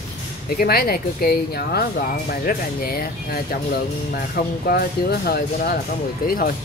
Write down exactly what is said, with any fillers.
Thì cái máy này cực kỳ nhỏ gọn và rất là nhẹ, à, trọng lượng mà không có chứa hơi của nó là có mười ki lô gam thôi.